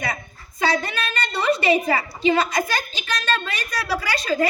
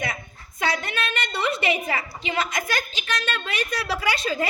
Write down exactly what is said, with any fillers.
साधनांना दोष द्यायचा किंवा असंच एखादा बळीचा बकरा शोधायचा